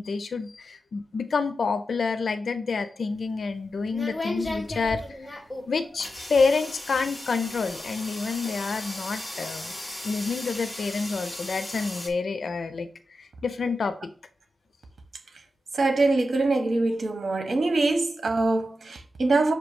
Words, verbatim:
they should become popular, like that they are thinking and doing the things which are which parents can't control, and even they are not uh, listening to their parents also. That's a very uh, like different topic. Certainly, couldn't agree with you more. Anyways, uh, enough